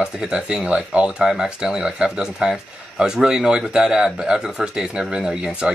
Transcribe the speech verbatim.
must have hit that thing like all the time accidentally, like half a dozen times. I was really annoyed with that ad, but after the first day it's never been there again, so I